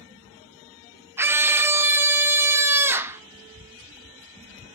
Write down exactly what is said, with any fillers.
(no speech)